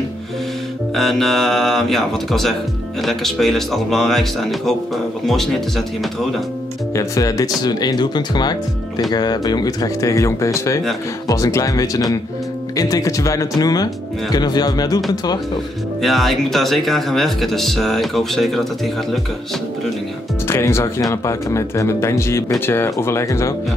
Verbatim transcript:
En uh, ja, wat ik al zeg, lekker spelen is het allerbelangrijkste en ik hoop uh, wat moois neer te zetten hier met Roda. Je hebt uh, dit seizoen één doelpunt gemaakt tegen, bij Jong Utrecht tegen Jong P S V. Ja, was een klein beetje een intikkertje bijna te noemen. Ja. Kunnen we van jou meer doelpunten verwachten? Of? Ja, ik moet daar zeker aan gaan werken, dus uh, ik hoop zeker dat dat hier gaat lukken. Dat is de bedoeling, ja. Op de training zag je na een paar keer met, uh, met Benji een beetje overleggen en zo. Ja.